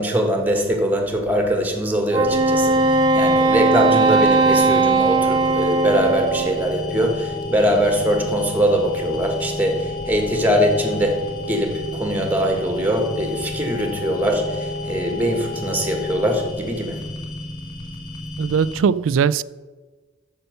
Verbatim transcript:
olan, destek olan çok arkadaşımız oluyor açıkçası. Yani reklamcım da benim S E O'cumla oturup beraber bir şeyler yapıyor. Beraber Search Console'a da bakıyorlar. İşte e-ticaretçim de gelip konuya dahil oluyor. Fikir yürütüyorlar. Beyin fırtınası yapıyorlar gibi gibi. Bu da çok güzel.